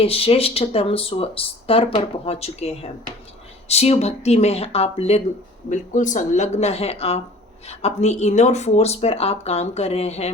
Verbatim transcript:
श्रेष्ठतम स्तर पर पहुंच चुके हैं। शिव भक्ति में आप बिल्कुल संलग्न हैं, आप अपनी इनर फोर्स पर आप काम कर रहे हैं।